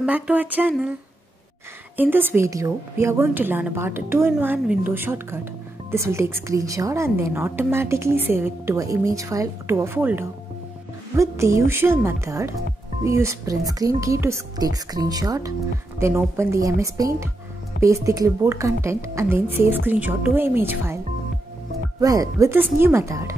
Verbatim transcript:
Back to our channel. In this video, we are going to learn about a two in one window shortcut. This will take screenshot and then automatically save it to an image file to a folder. With the usual method, we use print screen key to take screenshot, then open the M S Paint, paste the clipboard content and then save screenshot to an image file. Well, with this new method,